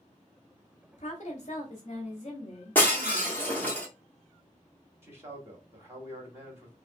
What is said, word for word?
The prophet himself is known as Zimri. She shall go, but how we are to manage with